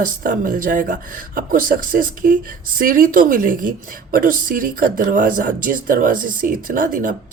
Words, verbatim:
रास्ता मिल जाएगा। आपको सक्सेस की सीढ़ी तो मिलेगी, बट उस सीढ़ी का दरवाज़ा, जिस दरवाजे से इतना दिन आप